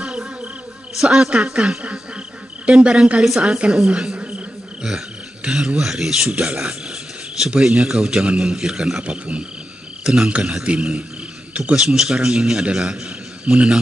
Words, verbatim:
soal Kakang, dan barangkali soal Ken Umang. Eh, Darwari, sudahlah. Sebaiknya kau jangan memikirkan apapun. Tenangkan hatimu. Tugasmu sekarang ini adalah menenangkan